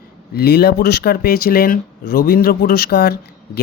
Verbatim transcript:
লীলা পুরস্কার পেয়েছিলেন, রবীন্দ্র পুরস্কার,